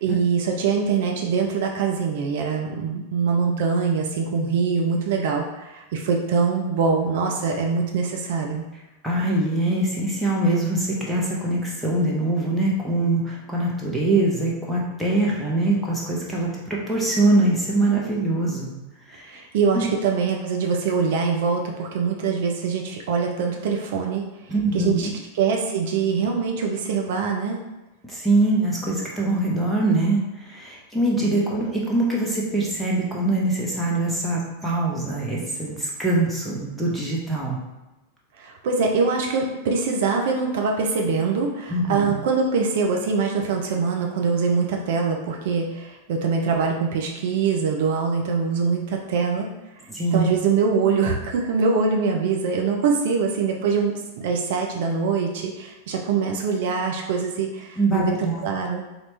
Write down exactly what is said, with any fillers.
E só tinha internet dentro da casinha e era um uma montanha, assim, com um rio, muito legal. E foi tão bom. Nossa, é muito necessário. Ai, é essencial mesmo você criar essa conexão de novo, né, com com a natureza e com a terra, né, com as coisas que ela te proporciona, isso é maravilhoso. E eu acho que também é coisa de você olhar em volta, porque muitas vezes a gente olha tanto o telefone, que a gente Uhum. esquece de realmente observar, né. Sim, as coisas que estão ao redor, né. E me diga, como e como que você percebe quando é necessário essa pausa, esse descanso do digital? Pois é, eu acho que eu precisava e não estava percebendo. Uhum. Ah, quando eu percebo, assim, mais no final de semana, quando eu usei muita tela, porque eu também trabalho com pesquisa, eu dou aula, então eu uso muita tela. Então, às Sim. vezes, o meu olho, o meu olho me avisa, eu não consigo, assim, depois de uns das sete da noite, já começo a olhar as coisas e não ver tão Bacana. claro.